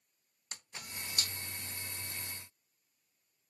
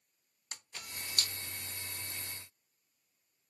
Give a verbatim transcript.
(no speech)